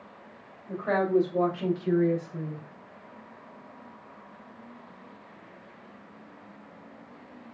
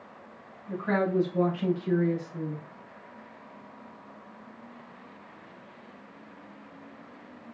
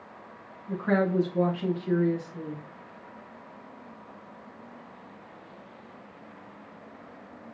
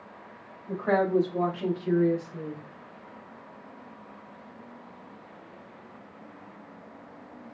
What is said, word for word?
The crowd was watching curiously.